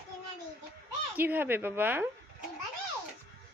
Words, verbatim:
কিভাবে বাবা?